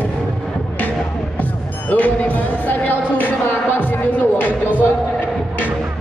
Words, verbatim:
如果你们三秒出是吗？关键就是我们九分。